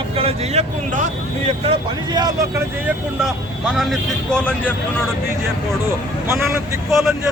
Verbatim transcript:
అక్కడ చేయకుండా నువ్వు ఎక్కడ పని చేయాలో అక్కడ చేయకుండా మనల్ని తిక్కోలని చేస్తున్నాడు బీజేపీ వాడు. మనల్ని తిక్కోలని